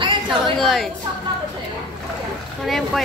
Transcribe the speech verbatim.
Chào mọi người. Con em quay